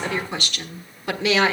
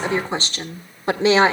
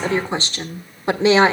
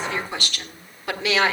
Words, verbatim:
of your question, but may I